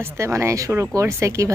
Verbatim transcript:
আস্তে মানে শুরু করছে কিভাবে